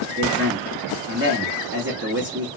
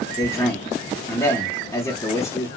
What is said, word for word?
three drinks, and then, as if the whiskey